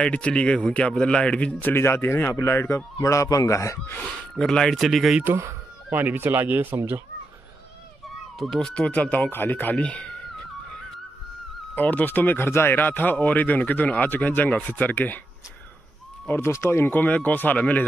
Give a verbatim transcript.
Light चली गई हुई क्या पता, लाइट भी चली जाती है ना, यहाँ पे लाइट का बड़ा पंगा है। अगर लाइट चली गई तो पानी भी चला गया समझो। तो दोस्तों चलता हूँ खाली खाली। और दोस्तों मैं घर जा रहा था और ये दोनों के दोनों आ चुके हैं जंगल से चर के। और दोस्तों इनको मैं गौशाला में ले